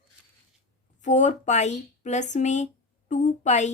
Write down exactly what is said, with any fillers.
four pi plus में to पाई